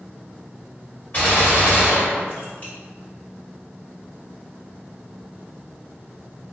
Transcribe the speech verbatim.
(no speech)